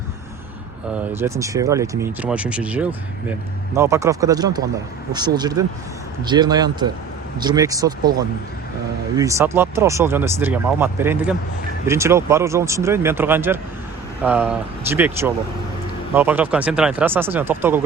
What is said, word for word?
жетинчи февраль эки миң жыйырма үчүнчү жыл мен Новопокровкада жүрөм туугандар. Ушул жерден жердин аянты жыйырма эки соток болгон үй сатылаптыр. Ошол жөнүндө сиздерге маалымат берейин дегем. Биринчи болуп баруу жолун түшүндүрөйүн. Мен турган жер Жибек жолу. Новопокровканын центральный трассасы жана Токтогул